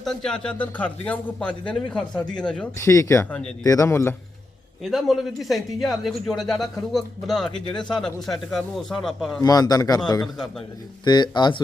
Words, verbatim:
ਤਾਂ ਚਾਰ ਚਾਰ ਦਿਨ ਖੜਦੀਆਂ ਕੋਈ ਪੰਜ ਦਿਨ ਵੀ ਖੜ ਸਕਦੀ ਇਹਨਾਂ ਚੋਂ। ਠੀਕ ਆ ਹਾਂਜੀ ਜੀ। ਤੇ ਇਹਦਾ ਮੁੱਲ ਇਹਦਾ ਮੁੱਲ ਵੀਰ ਜੀ ਸੈਂਤੀ ਹਜ਼ਾਰ ਜੇ ਕੋਈ ਜੋੜਾ ਜਾੜਾ ਖੜੂਗਾ ਬਣਾ ਕੇ ਜਿਹੜੇ ਹਿਸਾਬ ਨਾਲ ਕੋਈ ਸੈੱਟ ਕਰਨ ਨੂੰ ਉਸ ਹਿਸਾਬ ਨਾਲ ਆਪਾਂ ਮਾਨਤਨ ਕਰ ਦੋਗੇ। ਤੇ ਆ